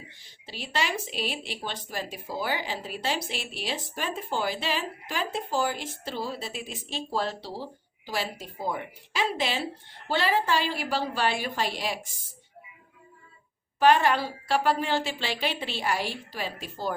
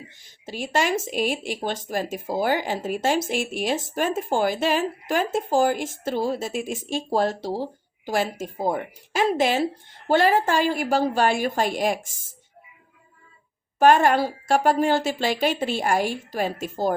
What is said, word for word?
three times eight equals twenty-four, and three times eight is twenty-four. Then, twenty-four is true that it is equal to twenty-four. And then, wala na tayong ibang value kay x. Para ang kapag minultiply kay three ay twenty-four.